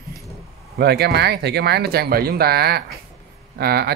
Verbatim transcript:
Về cái máy thì cái máy nó trang bị chúng ta à,